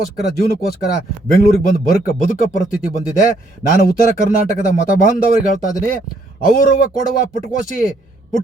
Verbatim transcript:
ಗೋಸ್ಕರ ಜೀವನಕ್ಕೋಸ್ಕರ ಬೆಂಗಳೂರಿಗೆ ಬಂದು ಬದುಕ ಬದುಕ ಪರಿಸ್ಥಿತಿ ಬಂದಿದೆ. ನಾನು ಉತ್ತರ ಕರ್ನಾಟಕದ ಮತ ಬಾಂಧವರಿಗೆ ಹೇಳ್ತಾ ಇದ್ದೀನಿ, ಅವರು ಕೊಡುವ ಪುಟಕೋಸಿ